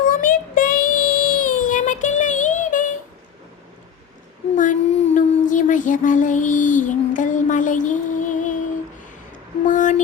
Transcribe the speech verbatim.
உமித்தை எமக்கில்லையீடே மண்ணும் இமயமலை எங்கள் மலையே மானி